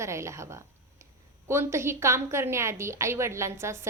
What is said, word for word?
करायला हवा. कोणतंही काम करण्याआधी आईवडिलांचा